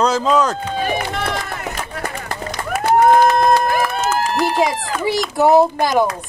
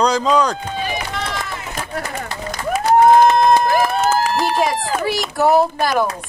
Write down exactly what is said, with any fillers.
All right, Mark. He gets three gold medals.